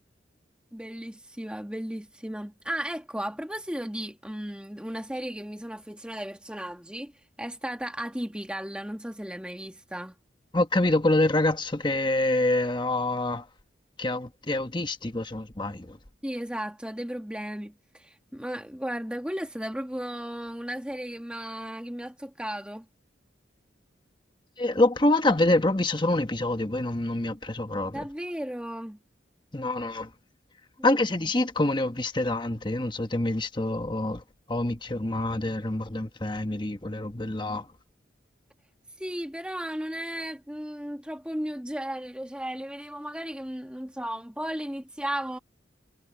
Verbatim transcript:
Bellissima, bellissima. Ah, ecco, a proposito di mm, una serie che mi sono affezionata ai personaggi, è stata Atypical, non so se l'hai mai vista. Ho capito quello del ragazzo che, ha- che è aut- è autistico, se non sbaglio. Sì, esatto, ha dei problemi. Ma guarda, quella è stata proprio una serie che mi ha che mi ha toccato. E l'ho provata a vedere, però ho visto solo un episodio, poi non, non mi ha preso proprio. Davvero? No, no, no. Anche se di sitcom ne ho viste tante, io non so se ti hai mai visto How I Met Your Mother, Modern Family, quelle robe là. Sì, però non è mm, troppo il mio genere, cioè le vedevo magari che, mm, non so, un po' le iniziavo.